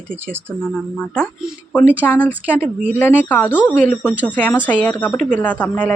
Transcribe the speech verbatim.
అయితే చేస్తున్నాను అనమాట. కొన్ని ఛానల్స్కి అంటే వీళ్ళనే కాదు, వీళ్ళు కొంచెం ఫేమస్ అయ్యారు కాబట్టి వీళ్ళ thumbnail